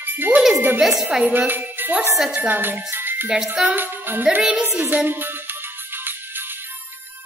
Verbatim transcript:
Wool is the best fiber for such garments that come on the rainy season.